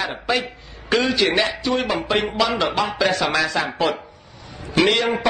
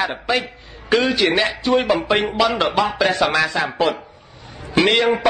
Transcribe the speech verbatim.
được bích cứ chỉ nè chui bầm pin bắn được bát pre sama sam put niềng